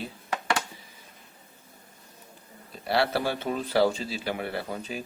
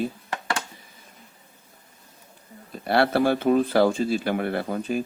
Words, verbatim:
આ તમારે થોડું સાવચેતી એટલા માટે રાખવાનું છે